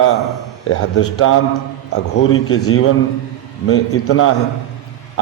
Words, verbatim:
यह दृष्टांत अघोरी के जीवन में इतना है